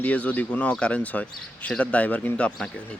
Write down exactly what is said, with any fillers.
দিয়ে যদি কোনো অকারেন্স হয় সেটার দায়ভার কিন্তু আপনাকে নিতে